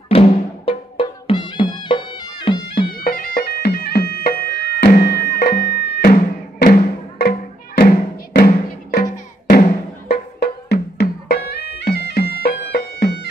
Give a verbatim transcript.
(no speech)